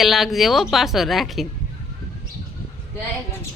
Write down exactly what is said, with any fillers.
લાગજે હો પાછો રાખીને.